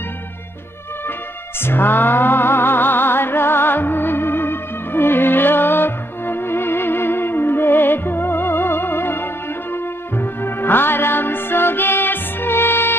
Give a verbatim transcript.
사랑은 흘러간대도 바람 속에